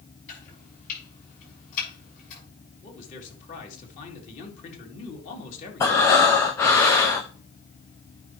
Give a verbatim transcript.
What was their surprise to find that the young printer knew almost everything.